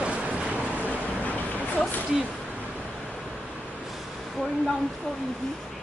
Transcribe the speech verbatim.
It's so steep. Going down so easy.